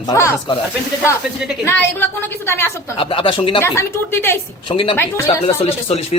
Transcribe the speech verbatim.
না এগুলো কোনো কিছু আমি আসক্ত না। আপনার সঙ্গীর নাম কি? আমি ট্যুর দিতে আইছি। সঙ্গীর নাম কি? আপনারা চল্লিশ চল্লিশ